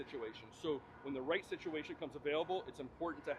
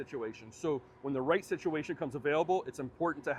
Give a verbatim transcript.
situation. So when the right situation comes available, it's important to